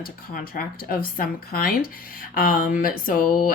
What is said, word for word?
a contract of some kind. Um, so